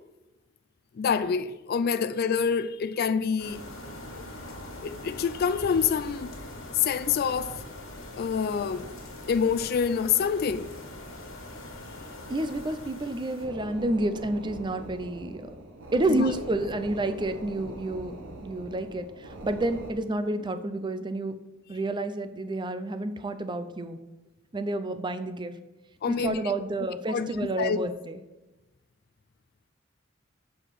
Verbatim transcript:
that way, or whether, whether it can be, it, it should come from some sense of uh, emotion or something. Yes, because people give you random gifts, and which is not very. Uh, it is useful, and you like it, you you you like it, but then it is not very thoughtful because then you realize that they are haven't thought about you when they were buying the gift. Or Just thought maybe they about the only for festival or a themselves. birthday.